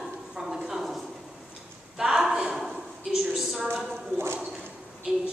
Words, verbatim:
from the coming. By them is your servant warned, and